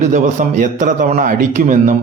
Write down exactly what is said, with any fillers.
ഒരു ദിവസം എത്ര തവണ അടിക്കുമെന്നും